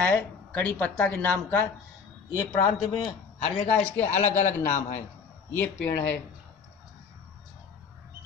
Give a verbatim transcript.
है कड़ी पत्ता के नाम का। ये प्रांत में हर जगह इसके अलग अलग नाम हैं। ये पेड़ है